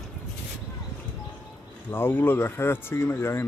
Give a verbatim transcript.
লাউগুলো দেখা যাচ্ছে কিনা জানি না।